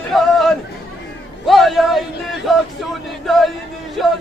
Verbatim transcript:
ويا إني خاكسوني دايني